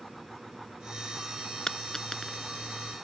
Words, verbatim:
(no speech)